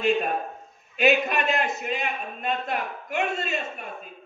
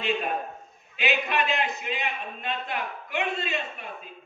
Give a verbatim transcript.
देतात. एखाद्या शिळ्या अन्नाचा कण जरी असला असेल